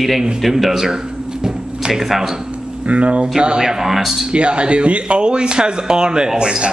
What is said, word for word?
Eating Doom Dozer. Take a thousand. No. Do you really uh, have Honest? Yeah, I do. He always has Honest. Always has.